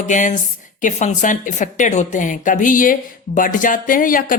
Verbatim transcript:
gas के function affected होते हैं, कभी ये बढ़ जाते हैं या कभी